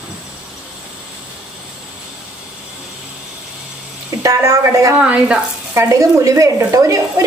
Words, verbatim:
ഇട്ടാലോ കടുക്? ആ ഇടാം. കടുകും ഉലുവയും ഉണ്ട് കേട്ടോ. ഒരു